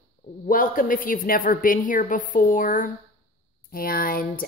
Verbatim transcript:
welcome if you've never been here before. And